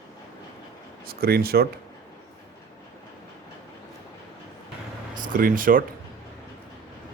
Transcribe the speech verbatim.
screenshot screenshot